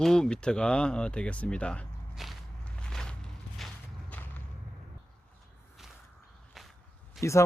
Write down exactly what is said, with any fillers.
구 미터가 되겠습니다. 이상